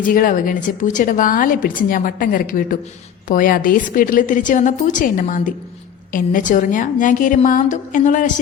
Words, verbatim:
ജികളെ അവഗണിച്ച് പൂച്ചയുടെ വാലെ പിടിച്ച് ഞാൻ വട്ടം കറക്കി വിട്ടു. പോയ അതേ സ്പീഡിൽ തിരിച്ചു വന്ന പൂച്ച എന്നെ മാന്തി. എന്നെ ചൊറിഞ്ഞ ഞാൻ കീറി മാന്തും എന്നുള്ള